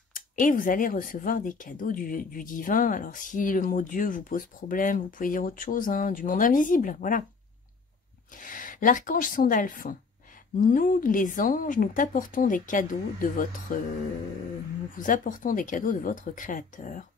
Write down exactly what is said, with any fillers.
Et vous allez recevoir des cadeaux du, du divin. Alors si le mot Dieu vous pose problème, vous pouvez dire autre chose, hein, du monde invisible, voilà. L'archange Sandalphon. Nous, les anges, nous t'apportons des cadeaux de votre... Euh, nous vous apportons des cadeaux de votre Créateur